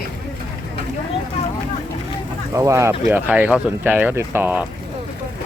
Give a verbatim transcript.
เพราะว่าเผื่อใครเขาสนใจเขาติดต่อ